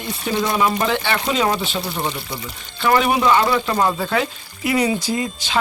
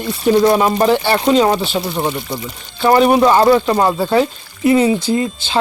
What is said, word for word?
স্ক্রিনে দেওয়া নাম্বারে এখনই আমাদের সাথে যোগাযোগ করবেন। খামারি বন্ধু আরও একটা মাছ দেখাই, তিন ইঞ্চি